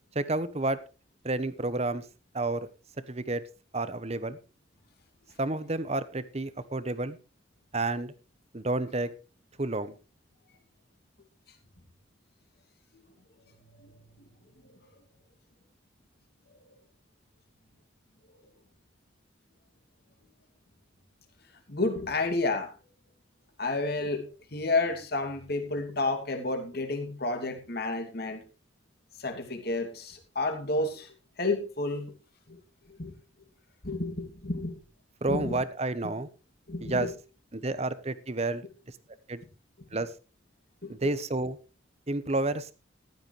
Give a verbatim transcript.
Check out what training programs or certificates are available. Some of them are pretty affordable and don't take too long. Good idea. I will hear some people talk about getting project management certificates. Are those helpful? From what I know, yes, they are pretty well respected. Plus, they show employers